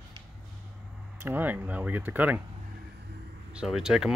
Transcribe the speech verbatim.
Alright, now we get to cutting. So we take them